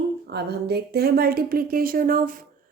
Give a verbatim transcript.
अब हम देखते हैं मल्टीप्लिकेशन ऑफ